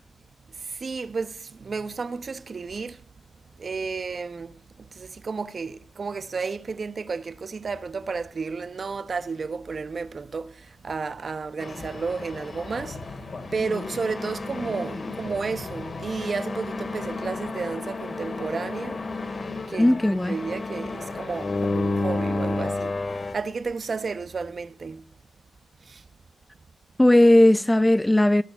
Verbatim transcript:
Sí, pues me gusta mucho escribir. eh, entonces sí como que, como que estoy ahí pendiente de cualquier cosita de pronto para escribirlo en notas y luego ponerme de pronto a, a organizarlo en algo más. Pero sobre todo es como, como eso. Y hace poquito empecé clases de danza contemporánea, que, Mm, qué que yo guay. diría que es como un hobby o algo así. ¿A ti qué te gusta hacer usualmente? Pues a ver, la verdad.